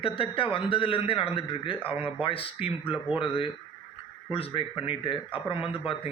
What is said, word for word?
கிட்டத்தட்ட வந்ததுலேருந்தே நடந்துகிட்ருக்கு அவங்க பாய்ஸ் டீமுக்குள்ளே போகிறது, ரூல்ஸ் பிரேக் பண்ணிவிட்டு. அப்புறம் வந்து பார்த்திங்க